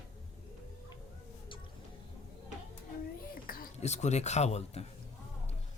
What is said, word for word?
इसको रेखा बोलते हैं।